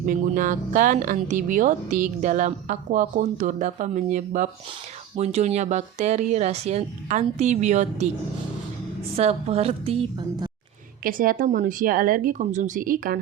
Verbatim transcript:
Menggunakan antibiotik dalam aquaculture dapat menyebab munculnya bakteri resisten antibiotik seperti pantang. Kesehatan manusia. Alergi konsumsi ikan